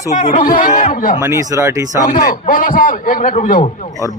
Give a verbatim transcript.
सुबुर्द को मनीष राठी सामने और